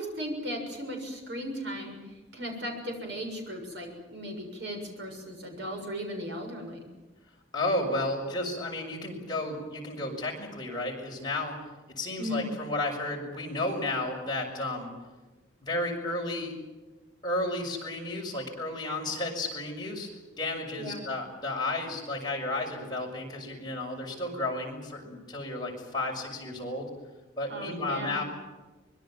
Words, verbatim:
think that too much screen time can affect different age groups, like maybe kids versus adults or even the elderly? Oh, well, just, I mean, you can go, you can go technically, right? Because now it seems like, from what I've heard, we know now that um, very early, early screen use, like early onset screen use, damages Yeah. the, the eyes, like how your eyes are developing, because you you know they're still growing for until you're like five, six years old. But Oh, meanwhile, yeah. now